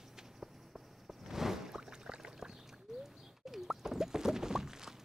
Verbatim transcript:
(no speech)